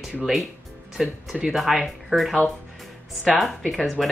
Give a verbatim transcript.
too late to, to do the high herd health stuff, because when